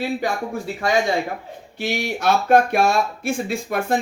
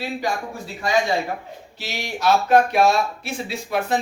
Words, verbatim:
screen पे आपको कुछ दिखाया जाएगा कि आपका क्या किस डिस्पर्सन